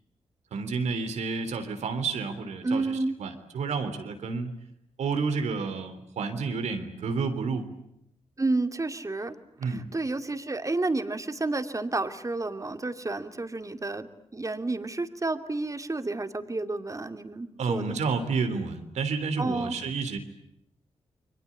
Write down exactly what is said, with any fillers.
曾经的一些教学方式啊，或者教学习嗯。惯，就会让我觉得跟欧洲这个环境有点格格不入。嗯，确实。对，嗯。尤其是诶，那你们是现在选导师了吗？就是选就是你的研你们是叫毕业设计还是叫毕业论文啊，你们呃，我做的？们叫毕业论文，但是但是我哦。是一直